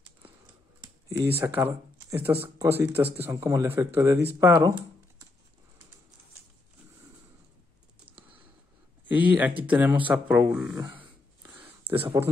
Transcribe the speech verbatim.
y sacar estas cositas que son como el efecto de disparo. Y aquí tenemos a Prowl. Desafortunadamente